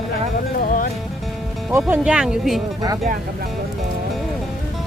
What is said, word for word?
กำลังร้อนๆโอ้พ่นย่างอยู่พี่ย่างกำลังร้อนๆ